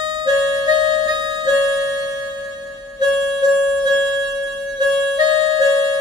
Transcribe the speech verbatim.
(no speech)